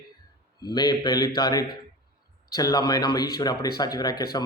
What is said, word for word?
મે પહેલી તારીખ છેલ્લા મહિનામાં ઈશ્વરે આપણી સાચવી રાખે છે.